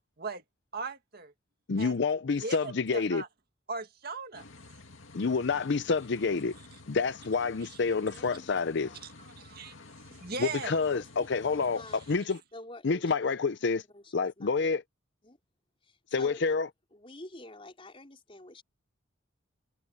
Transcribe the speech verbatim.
what Arthur you won't be subjugated or shown us. You will not be subjugated. That's why you stay on the front side of this. Yeah. Well, because okay, hold on. Uh, mute your so mute your mic right quick, sis. Like, go ahead. Say so what, Cheryl? We here, like I understand what.